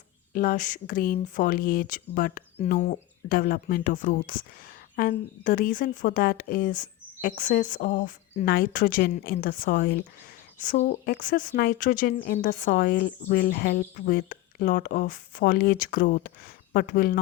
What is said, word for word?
lush green foliage but no development of roots. And the reason for that is excess of nitrogen in the soil. So excess nitrogen in the soil will help with lot of foliage growth but will